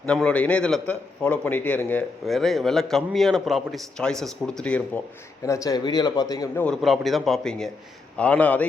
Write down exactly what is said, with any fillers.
நம்மளோட இணையதளத்தை ஃபாலோ பண்ணிகிட்டே இருங்க. வேறு விலை கம்மியான ப்ராப்பர்ட்டிஸ் சாய்ஸஸ் கொடுத்துட்டே இருப்போம். ஏன்னா வீடியோவில் பார்த்தீங்க அப்படின்னா ஒரு ப்ராப்பர்ட்டி தான் பார்ப்பீங்க. ஆனால் அதே